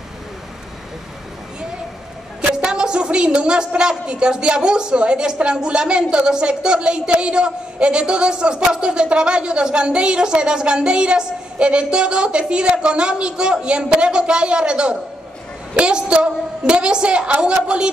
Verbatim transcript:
Que estamos sufrindo unhas prácticas de abuso e de estrangulamento do sector leiteiro e de todos os postos de traballo dos gandeiros e das gandeiras e de todo o tecido económico e emprego que hai arredor. Isto débese a unha política